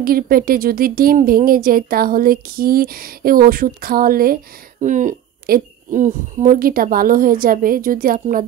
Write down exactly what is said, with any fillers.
মুরগির পেটে যদি ডিম ভেঙে যায় তাহলে কি ওষুধ খাওয়ালে মুরগিটা ভালো হয়ে যাবে? যদি আপনার